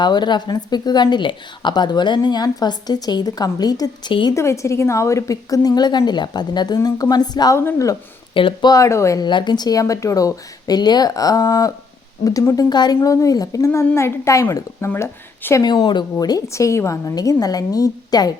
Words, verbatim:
ആ ഒരു റെഫറൻസ് പിക്ക് കണ്ടില്ലേ. അപ്പോൾ അതുപോലെ തന്നെ ഞാൻ ഫസ്റ്റ് ചെയ്ത് കംപ്ലീറ്റ് ചെയ്ത് വെച്ചിരിക്കുന്ന ആ ഒരു പിക്ക് നിങ്ങൾ കണ്ടില്ല. അപ്പോൾ അതിൻ്റെ അകത്ത് നിങ്ങൾക്ക് മനസ്സിലാവുന്നുണ്ടല്ലോ, എളുപ്പമാടോ, എല്ലാവർക്കും ചെയ്യാൻ പറ്റുമോ, വലിയ ബുദ്ധിമുട്ടും കാര്യങ്ങളൊന്നുമില്ല. പിന്നെ നന്നായിട്ട് ടൈം എടുക്കും. നമ്മൾ ക്ഷമയോടുകൂടി ചെയ്യുകയാണെന്നുണ്ടെങ്കിൽ നല്ല നീറ്റായിട്ട്